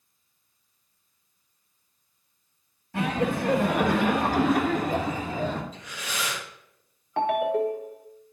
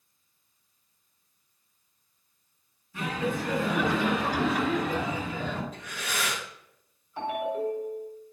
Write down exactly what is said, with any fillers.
(no speech)